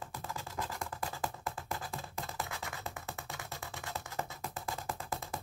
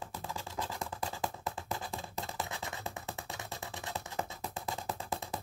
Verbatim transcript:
(no speech)